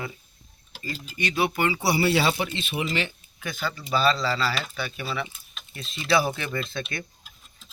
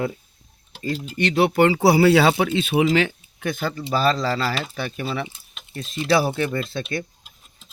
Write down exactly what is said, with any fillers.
और ये दो पॉइंट को हमें यहाँ पर इस होल में के साथ बाहर लाना है ताकि हमारा ये सीधा होके बैठ सके।